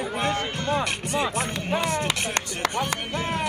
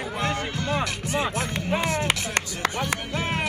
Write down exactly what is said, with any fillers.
Come on, come on.